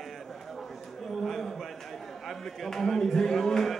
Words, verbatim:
And I, but I, I'm looking at